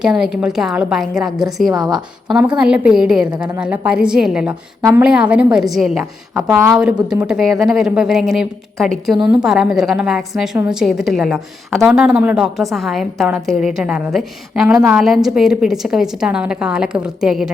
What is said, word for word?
ാന്ന് വയ്ക്കുമ്പോഴേക്കും ആൾ ഭയങ്കര അഗ്രസീവ് ആവുക. അപ്പോൾ നമുക്ക് നല്ല പേടിയായിരുന്നു, കാരണം നല്ല പരിചയമില്ലല്ലോ, നമ്മളെ അവനും പരിചയമില്ല. അപ്പോൾ ആ ഒരു ബുദ്ധിമുട്ട്, വേദന വരുമ്പോൾ ഇവരെങ്ങനെ കടിക്കുമെന്നൊന്നും പറയാൻ പറ്റില്ല, കാരണം വാക്സിനേഷൻ ഒന്നും ചെയ്തിട്ടില്ലല്ലോ. അതുകൊണ്ടാണ് നമ്മൾ ഡോക്ടറെ സഹായം തവണ തേടിയിട്ടുണ്ടായിരുന്നത്. ഞങ്ങൾ നാലഞ്ച് പേര് പിടിച്ചൊക്കെ വെച്ചിട്ടാണ് അവൻ്റെ കാലൊക്കെ വൃത്തിയാക്കിയിട്ട്